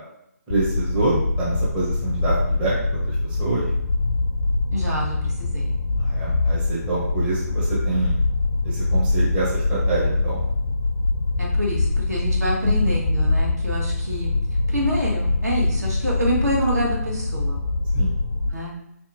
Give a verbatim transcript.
Precisou estar nessa posição de dar feedback para outras pessoas? Já, já precisei. Ah, é? Aí você então, por isso que você tem esse conceito e essa estratégia, então. É por isso, porque a gente vai aprendendo, né, que eu acho que primeiro, é isso, acho que eu eu me ponho no lugar da pessoa, Sim. né.